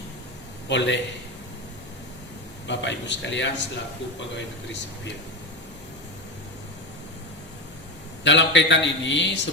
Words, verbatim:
oleh Bapak Ibu sekalian selaku pegawai negeri sipil. Dalam kaitan ini,